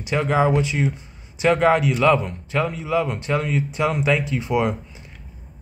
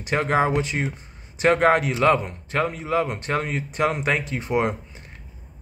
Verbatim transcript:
Tell God what you, tell God you love him. Tell him you love him. Tell him you, tell him thank you for